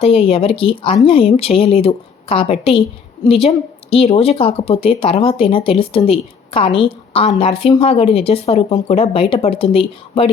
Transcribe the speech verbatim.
అత్తయ్య ఎవరికి అన్యాయం చేయలేదు కాబట్టి నిజం ఈ రోజు కాకపోతే తర్వాతైనా తెలుస్తుంది. కానీ ఆ నరసింహగడి నిజస్వరూపం కూడా బయటపడుతుంది. వాడి